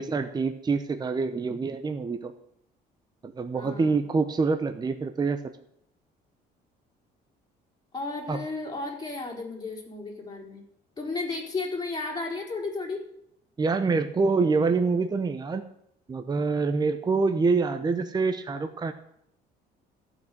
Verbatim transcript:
ऐसा डीप चीज़ सिखा के गई होगी यार ये मूवी तो। मतलब बहुत हाँ। ही खूबसूरत लग रही है फिर तो ये सच में। और अब और क्या याद है मुझे उस मूवी के बारे में? तुमने देखी है, तुम्हें याद आ रही है थोड़ी थोड़ी? यार मेरे को ये वाली मूवी तो नहीं याद, मगर मेरे को ये याद है जैसे शाहरुख खान